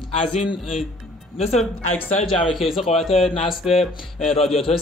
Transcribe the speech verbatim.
از این مثل اکثر جعبه کیس‌ها قابلیت نصب رادیاتور